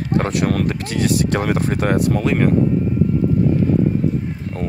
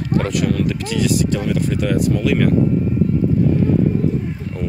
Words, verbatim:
Короче, он до пятидесяти километров летает с малыми.